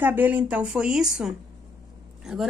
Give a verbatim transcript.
Tá, Bela, então, foi isso? Agora